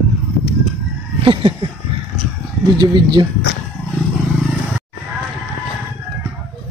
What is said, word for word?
Video-video.